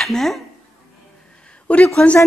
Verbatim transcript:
아멘. 우리 권사님